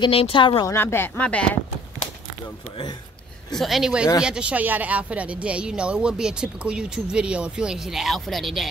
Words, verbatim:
Named Tyrone. I'm back. My bad. I'm playing. So anyways, yeah. We had to show y'all the outfit of the day. You know, it wouldn't be a typical YouTube video if you ain't see the outfit of the day.